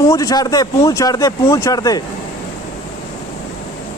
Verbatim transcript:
पूंछ छड़ दे, पूंछ छड़ दे, पूंछ छड़ दे।